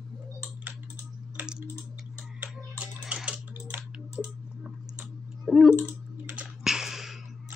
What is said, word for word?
Mm.